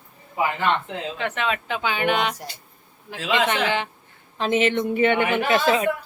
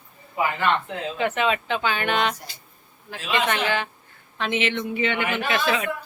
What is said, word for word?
पाळणा असं आहे. कसा वाटतं पाळणा नक्की सांगा. आणि हे लुंगीवाले पण कसं वाटतं.